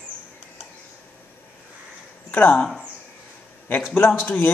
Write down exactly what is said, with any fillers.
ఇక్కడ x belongs to a